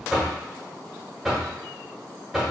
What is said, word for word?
(no speech)